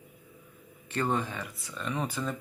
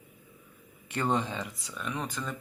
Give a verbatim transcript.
кілогерц. Ну, це не